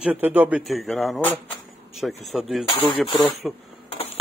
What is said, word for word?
ćete dobiti granule. Čekaj sad iz druge prosu.